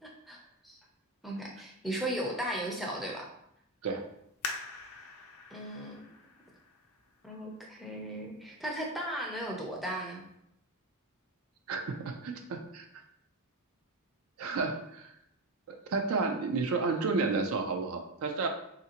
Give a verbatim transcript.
OK，你说有大有小，对吧？对，嗯，OK，那它大能有多大呢？它大，你说按重量来算好不好？它大，